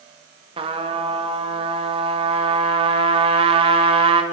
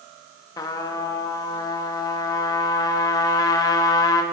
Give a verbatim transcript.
(no speech)